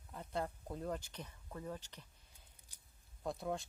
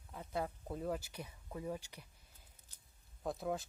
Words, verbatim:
А так кульочки, кульочки потрошки.